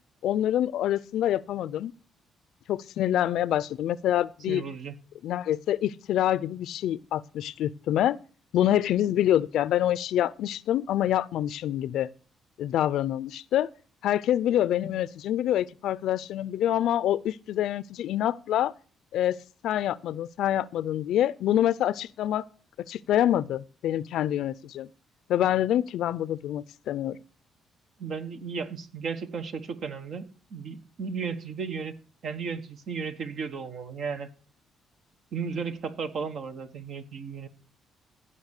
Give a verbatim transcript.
Onların arasında yapamadım. Çok sinirlenmeye başladım. Mesela bir Sinirlici. neredeyse iftira gibi bir şey atmıştı üstüme. Bunu hepimiz biliyorduk. Yani ben o işi yapmıştım ama yapmamışım gibi davranılmıştı. Herkes biliyor, benim yöneticim biliyor, ekip arkadaşlarım biliyor ama o üst düzey yönetici inatla e, sen yapmadın, sen yapmadın diye bunu mesela açıklamak açıklayamadı benim kendi yöneticim. Ve ben dedim ki ben burada durmak istemiyorum. Bence iyi yapmışsın. Gerçekten şey çok önemli. Bir, bir yönetici de yönet, kendi yöneticisini yönetebiliyor da olmalı. Yani bunun üzerine kitaplar falan da var zaten, yöneticiyi yönet.